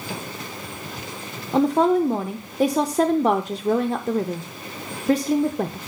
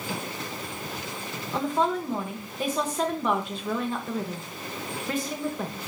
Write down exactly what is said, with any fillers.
On the following morning, they saw seven barges rowing up the river, bristling with weapons.